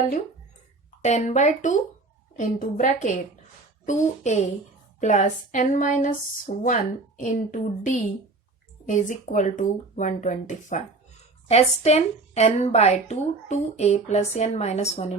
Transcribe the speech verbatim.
value ten by two into bracket two a plus n minus one into d is equal to one hundred twenty-five. S ten n by two, two a plus n minus one